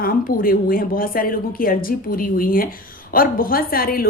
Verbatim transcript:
काम पूरे हुए हैं, बहुत सारे लोगों की अर्जी पूरी हुई हैं और बहुत सारे लोग